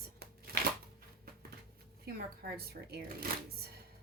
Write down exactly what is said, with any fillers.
A few more cards for Aries.